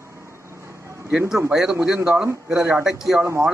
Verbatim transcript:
என்றும் வயது முதிர்ந்தாலும் பிறரை அடக்கியாலும் ஆள